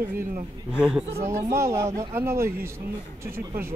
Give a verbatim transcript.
Вільно. Заламали, аналогічно, ну, чуть-чуть пожовтало.